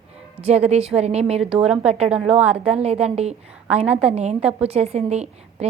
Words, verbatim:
జగదీశ్వరిని మీరు దూరం పెట్టడంలో అర్థం లేదండి. అయినా తను ఏం తప్పు చేసింది?